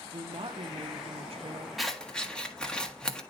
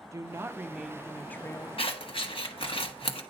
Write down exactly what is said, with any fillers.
Do not remain in the trail.